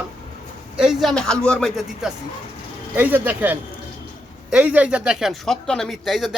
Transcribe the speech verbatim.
এই যে আমি হালুয়ার মধ্যে দিতেছি, এই যে দেখেন, এই যে এই যে দেখেন সত্য না মিথ্যা, এই যে